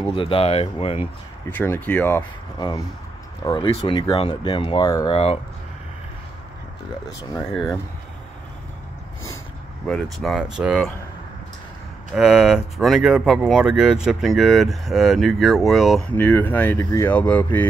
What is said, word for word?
able to die when you turn the key off, um, or at least when you ground that damn wire out. I got this one right here, but it's not. So uh, it's running good, pumping water good, shifting good, uh, new gear oil, new ninety degree elbow piece.